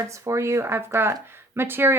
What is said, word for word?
for you. I've got material